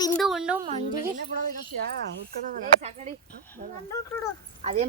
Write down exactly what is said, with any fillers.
ತಿಂದು ಉಣ್ಣು ಮಂಜು ಅದೇ